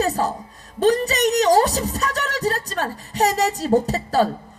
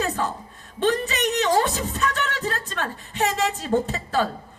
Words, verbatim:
돼서 문재인이 오십사 조를 들였지만 해내지 못했던